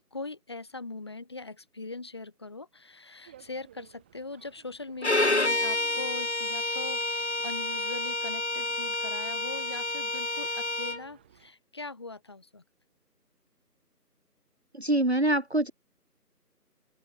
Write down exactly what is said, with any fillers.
कोई ऐसा मोमेंट या एक्सपीरियंस शेयर करो शेयर कर सकते हो जब सोशल मीडिया ने आपको या तो अनयूजुअली कनेक्टेड फील कराया हो या फिर बिल्कुल अकेला? क्या हुआ था उस वक्त? जी, मैंने आपको